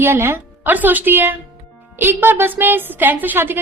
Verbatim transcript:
real है और सोचती है एक बार बस मैं इस टैंक से शादी